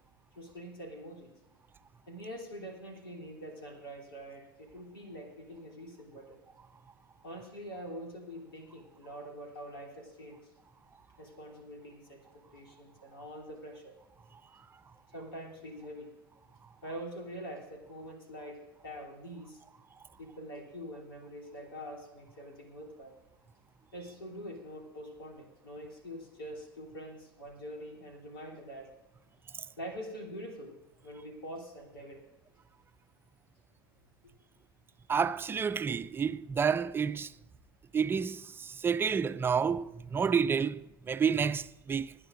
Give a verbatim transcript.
through screens and emojis. And yes, we definitely need that sunrise, right? It would feel like hitting a reset button. Honestly, I've also been thinking a lot about how life has changed. Responsibilities, expectations, and all the pressure sometimes feels heavy. I also realize that moments like that, these, people like you and memories like ours makes everything worthwhile. Let's to do it, no postponing, no excuse, just two friends, one journey, and a reminder that life is still beautiful when we pause and live it. Absolutely. It then it's it is settled now. No detail. Maybe next week